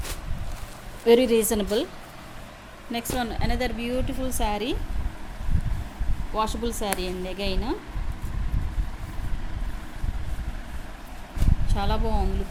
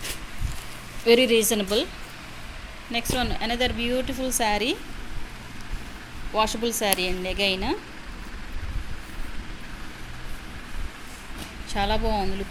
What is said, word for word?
very reasonable. Next one, another beautiful saree, washable saree and again చాలా బాగుంది.